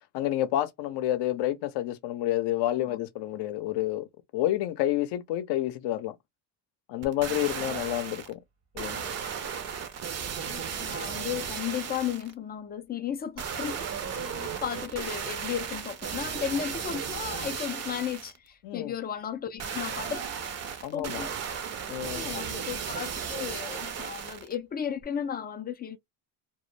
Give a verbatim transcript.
அங்க நீங்க பாஸ் பண்ண முடியாது. பிரைட்னஸ் அட்ஜஸ்ட் பண்ண முடியாது. வால்யூம் அட்ஜஸ்ட் பண்ண முடியாது. ஒரு போய் நீங்க கை வீசிட்டு போய் கை வீசிட்டு வரலாம். அந்த மாதிரி இருந்தா நல்லா இருந்திருக்கும். இல்லைங்க? அது கண்டிப்பா நீங்க சொன்ன அந்த சீரியஸா பார்க்கணும். பார்த்துட்டு எப்படி இருக்குன்னு பார்ப்பேன். ஏன்னா ten எபிசோட்ஸ்னா I could manage. Maybe ம். ஒரு ஒன் ஆர் டூ வீக்ஸ் நான் பார்த்துட்டு ஓகே. ஆமாமா. ம். வந்துட்டு பார்த்துட்டு அது எப்படி இருக்குன்னு நான் வந்து ஃபீல்